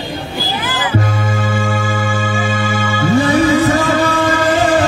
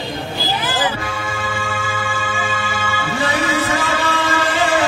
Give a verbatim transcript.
(no speech)